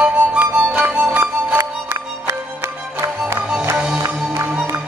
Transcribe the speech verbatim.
(no speech)